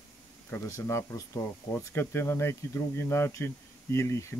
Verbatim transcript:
kada se naprosto kockate na neki drugi način ili ih